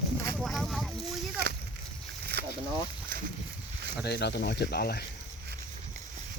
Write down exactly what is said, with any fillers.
Đào tụi nó ở đây, đào tụi nó chết đã lại.